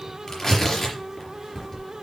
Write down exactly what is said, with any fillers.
(no speech)